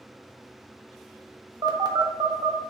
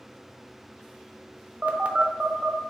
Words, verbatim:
(no speech)